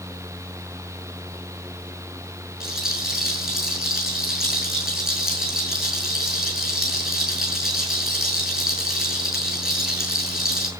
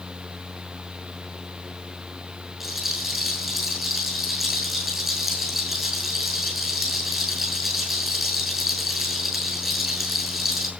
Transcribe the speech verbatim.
(no speech)